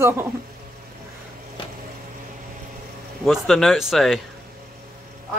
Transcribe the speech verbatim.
What's the note say?